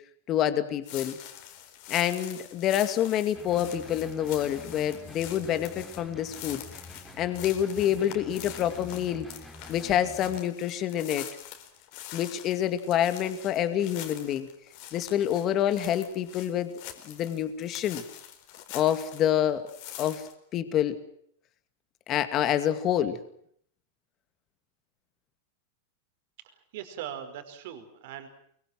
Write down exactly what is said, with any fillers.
to other people. And there are so many poor people in the world where they would benefit from this food, and they would be able to eat a proper meal which has some nutrition in it, which is a requirement for every human being. This will overall help people with the nutrition of the of people a- a- as a whole. Yes, uh, that's true. And